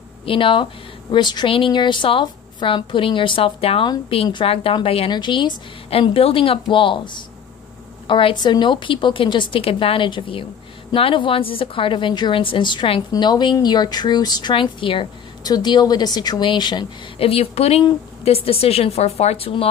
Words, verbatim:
you know, restraining yourself from putting yourself down, being dragged down by energies, and building up walls. All right, so no people can just take advantage of you. Nine of Wands is a card of endurance and strength, knowing your true strength here to deal with the situation. If you're putting this decision for far too long,